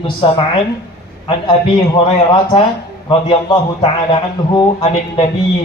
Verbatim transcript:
Sam'an an Abi Hurairah radhiyallahu ta'ala anhu anin Nabi